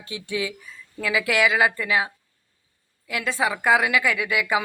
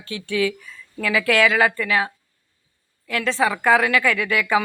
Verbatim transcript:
ആക്കിയിട്ട് ഇങ്ങനെ കേരളത്തിന് എൻ്റെ സർക്കാരിനെ കരുതേക്കാം